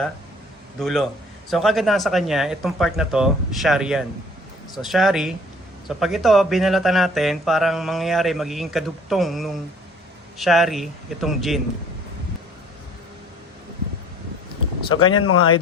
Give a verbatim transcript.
dulo. So ang kagandahan sa kanya, itong part na to, shari yan. So shari, so pag ito binalatan natin, parang mangyayari magiging kadugtong nung shari itong gin. So ganyan mga idol.